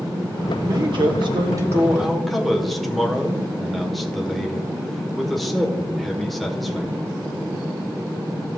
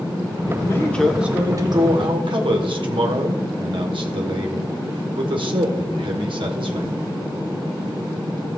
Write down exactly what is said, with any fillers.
"Peter is going to draw our covers tomorrow," announced the lady, with a certain heavy satisfaction.